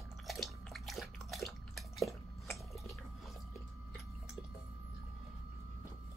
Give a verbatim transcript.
(no speech)